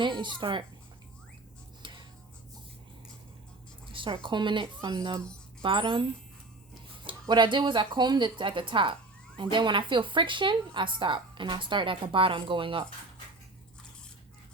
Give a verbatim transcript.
is start start combing it from the bottom. What I did was I combed it at the top, and then when I feel friction, I stop and I start at the bottom going up.